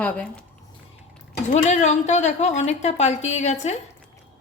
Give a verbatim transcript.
হবে। ঝোলের রংটাও দেখো অনেকটা পাল্টিয়ে গেছে।